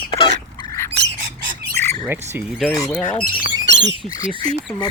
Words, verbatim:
Rexy, you doing well? Kissy kissy from up